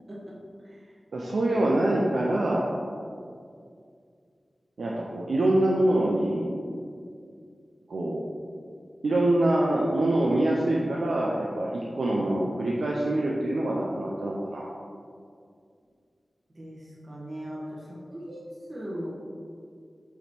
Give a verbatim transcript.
そういうのはないから、やっぱこういろんなものにこういろんなものを見やすいから、やっぱ一個のものを繰り返し見るっていうのがなくなったのかな。ですかね。あと作品数も